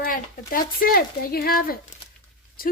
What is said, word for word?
Bread. But that's it. There you have it.